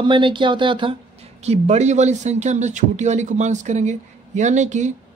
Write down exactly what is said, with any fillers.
अब मैंने क्या बताया था कि बड़ी वाली संख्या में छोटी वाली को माइनस करेंगे, यानी कि